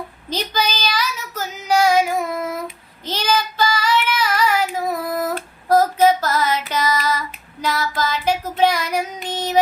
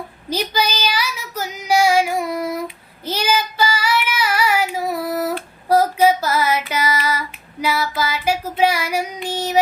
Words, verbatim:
నీపై అనుకున్నాను, ఇలా పాడాను ఒక పాట, నా పాటకు ప్రాణం నీవే.